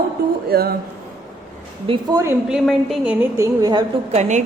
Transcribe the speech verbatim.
To uh, before implementing anything, we have to connect